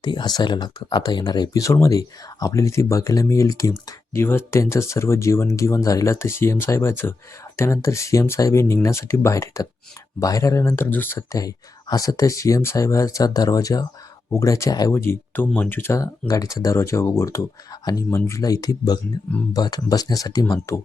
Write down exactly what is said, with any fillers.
ते हसायला लागतात. आता येणाऱ्या एपिसोडमध्ये आपल्याला इथे बघायला मिळेल की जेव्हा त्यांचं सर्व जेवणगिवण झालेलं असतं सी एम साहेबाचं, त्यानंतर सी एम साहेब हे निघण्यासाठी बाहेर येतात. बाहेर आल्यानंतर जो सत्य आहे हा सत्य सी एम साहेबाचा दरवाजा उघडायच्या ऐवजी तो मंजूचा गाडीचा दरवाजा उघडतो आणि मंजूला इथे बघ बसण्यासाठी म्हणतो.